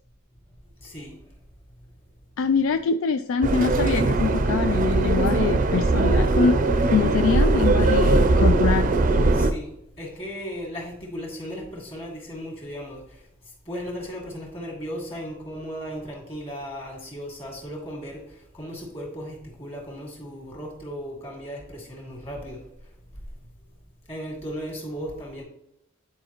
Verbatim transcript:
Sí. Ah, mira qué interesante, no sabía que significaba el lenguaje personal. ¿Cómo, cómo sería? Lenguaje corporal. Sí, es que la gesticulación de las personas dice mucho, digamos. Puedes notar si una persona está nerviosa, incómoda, intranquila, ansiosa, solo con ver cómo su cuerpo gesticula, cómo su rostro cambia de expresiones muy rápido. En el tono de su voz también.